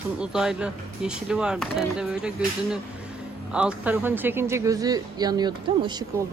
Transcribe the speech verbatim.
Bunun uzaylı yeşili vardı sende, böyle gözünü alt tarafını çekince gözü yanıyordu değil mi? Işık oldu.